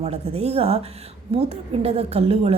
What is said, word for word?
ಮಾಡುತ್ತದೆ. ಈಗ ಮೂತ್ರಪಿಂಡದ ಕಲ್ಲುಗಳು